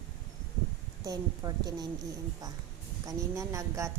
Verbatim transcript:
ten forty-nine a m pa. Kanina nag